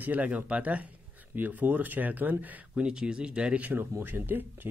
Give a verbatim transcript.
ये लगा पता ये फोर्स हेकान कुछ चीज डायरेक्शन ऑफ मोशन ते